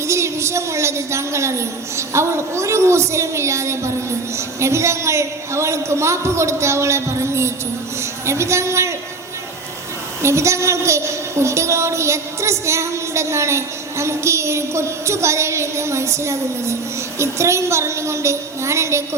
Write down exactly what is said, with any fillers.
ഇതിൽ വിഷമുള്ളത് താങ്കൾ അറിയും. അവൾ ഒരു കൂസലുമില്ലാതെ പറഞ്ഞു. നബി തങ്ങൾ അവൾക്ക് മാപ്പ് കൊടുത്ത് അവളെ പറഞ്ഞയച്ചു. നബി തങ്ങൾ നബി തങ്ങൾക്ക് കുട്ടികളോട് എത്ര സ്നേഹമുണ്ടെന്നാണ് നമുക്ക് ഈ ഒരു കൊച്ചു കഥയിൽ നിന്ന് മനസ്സിലാകുന്നത്. ഇത്രയും പറഞ്ഞുകൊണ്ട് ഞാൻ എൻ്റെ